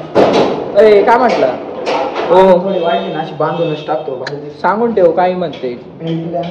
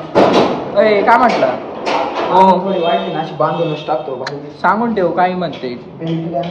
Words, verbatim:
अरे काय म्हटलं? हो, अशी बांधूनच टाकतो. सांगून ठेव काही म्हणते.